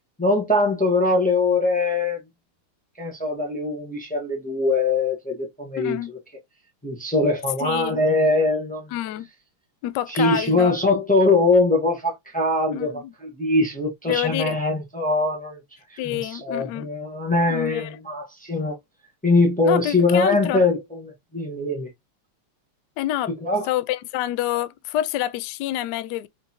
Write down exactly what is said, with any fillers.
Non tanto però alle ore, che ne so, dalle undici alle due, tre del pomeriggio, Mm, perché il sole fa sì, male, non- mm, un po' sì, ci vuole caldo. sotto l'ombra, poi fa caldo, fa Mm, caldissimo, tutto devo dire, cemento, non, cioè, sì, mm, insomma, mm, non è il vero. massimo. Quindi No, po- più che sicuramente, altro. il pom- dimmi, dimmi, Eh più no, che altro. stavo pensando, forse la piscina è meglio